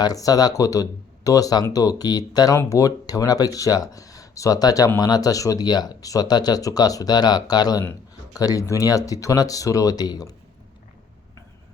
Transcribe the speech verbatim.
आरसा दाखवतो. तो सांगतो की इतरांवर बोट ठेवण्यापेक्षा स्वतःच्या मनाचा शोध घ्या, स्वतःच्या चुका सुधारा, कारण खरी दुनिया तिथूनच सुरू होते.